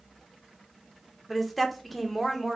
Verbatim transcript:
But his steps became more and more